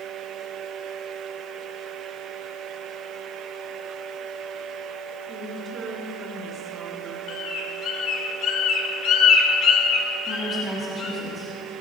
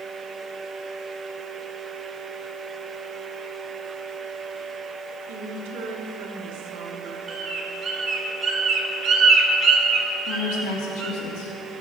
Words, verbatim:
Massachusetts.